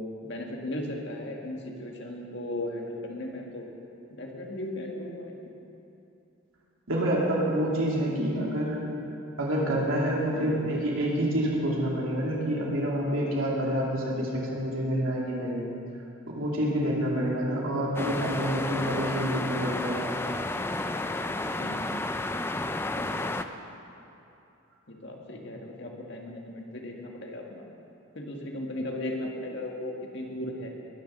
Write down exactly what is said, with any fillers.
Benefit मिल सकता है इन situation को हैंडल करने में, तो डेफिनेटली मैं डोंट माइंड। देखो यार, अब वो चीज है कि अगर अगर करना है तो फिर देखिए एक ही चीज को सोचना पड़ेगा ना कि अब मेरा वहाँ पे क्या पर्याप्त सेटिस्फेक्शन मुझे मिल रहा है कि नहीं। तो वो चीज भी देखना पड़ेगा ना। और अगर मान लो कि देखिए मतलब ये तो आप सही कह रहे हो कि आपको टाइम मैनेजमेंट भी देखना पड़ेगा अपना, फिर दूसरी कंपनी का भी देखना पड़ेगा वो कितनी दूर है।